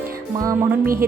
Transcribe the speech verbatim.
मग म्हणून मी हे